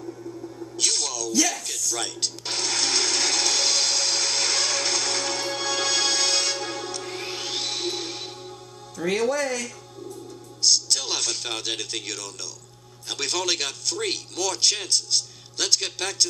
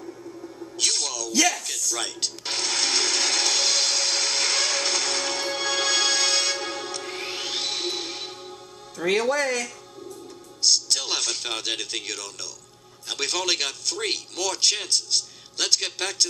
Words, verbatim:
You are yes. wicked right. Three away. Still haven't found anything you don't know. And we've only got three more chances. Let's get back to